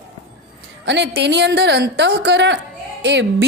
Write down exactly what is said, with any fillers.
અને તેની અંદર અંતઃકરણ એ